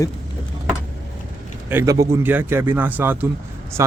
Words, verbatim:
एकदा बघून घ्या कॅबिन असा आतून